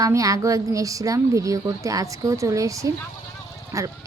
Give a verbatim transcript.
আমি আগেও একদিন এসেছিলাম ভিডিও করতে, আজকেও চলে এসেছি। আর